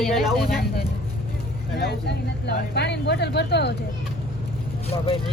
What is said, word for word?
પાણીની બોટલ ભરતો આવજો.